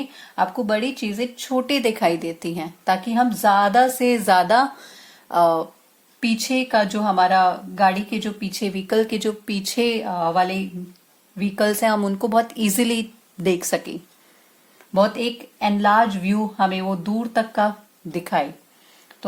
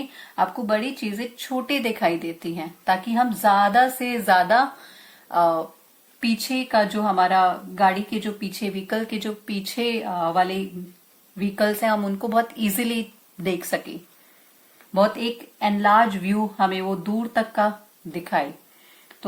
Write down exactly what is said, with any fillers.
आपको बड़ी चीजें छोटी दिखाई देती हैं, ताकि हम ज्यादा से ज्यादा पीछे का जो हमारा गाड़ी के जो पीछे व्हीकल के जो पीछे वाले व्हीकल्स हैं हम उनको बहुत इजीली देख सके, बहुत एक एनलार्ज व्यू हमें वो दूर तक का दिखाए।